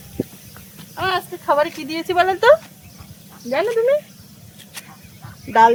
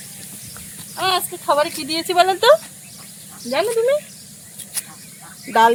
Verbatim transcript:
আজকে খাবারে কি দিয়েছি বলেন তো, জানো তুমি? ডাল